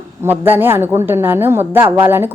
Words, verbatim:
ముద్ద అని అనుకుంటున్నాను. ముద్ద అవ్వాలని